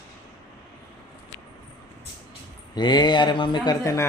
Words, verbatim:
हे अरे मम्मी करते ना.